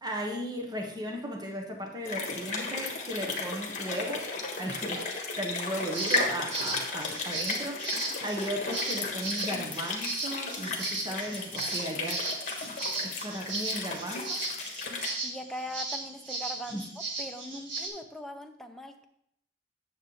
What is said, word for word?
Hay regiones, como te digo, esta parte del occidente que le ponen huevo, también huevo duro a, a, a, adentro. Hay otros que le ponen garbanzo, no sé si saben, es posible allá. ¿Es para mí el garbanzo? Y acá también está el garbanzo, pero nunca lo he probado en tamal.